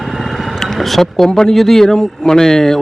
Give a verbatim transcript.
সব কোম্পানি যদি এরকম মানে